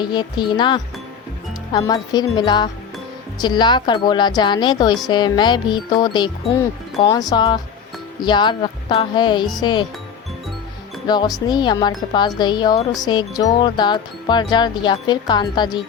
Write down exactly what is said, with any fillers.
ये थी ना। अमर फिर मिला, चिल्ला कर बोला, जाने दो इसे, मैं भी तो देखूं कौन सा यार रखता है इसे। रोशनी अमर के पास गई और उसे एक जोरदार थप्पड़ जड़ दिया। फिर कांता जी